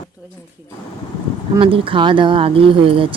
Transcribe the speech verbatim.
আমাদের খাওয়া দাওয়া আগেই হয়ে গেছে।